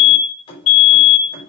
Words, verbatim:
(no speech)